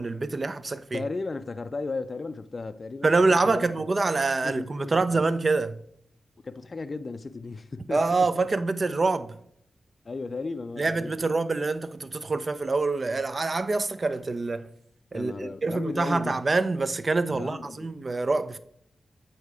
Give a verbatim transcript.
البيت اللي هي حبسك فيه. تقريبا افتكرت، ايوه ايوه تقريبا شفتها، تقريبا كنا كانت بنلعبها، كانت موجوده على الكمبيوترات زمان كده. كانت مضحكه جدا الست دي. اه اه، فاكر بيت الرعب؟ ايوه تقريبا اه لعبه بيت تقريبا. الرعب اللي انت كنت بتدخل فيها في الاول، الالعاب يا اسطى كانت ال... يا ال- نهار أبيض. الجرافيك العاب بتاعها الجيمنج دي. تعبان، بس كانت والله العاب العظيم رعب.